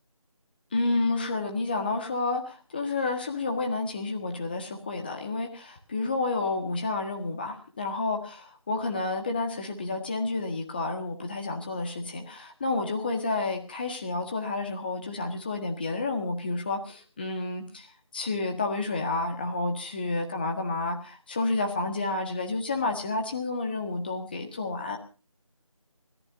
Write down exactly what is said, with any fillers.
嗯，是的，你讲到说，就是是不是有畏难情绪？我觉得是会的，因为比如说我有五项任务吧，然后我可能背单词是比较艰巨的一个，而我不太想做的事情，那我就会在开始要做它的时候，就想去做一点别的任务，比如说，嗯，去倒杯水啊，然后去干嘛干嘛，收拾一下房间啊之类，就先把其他轻松的任务都给做完。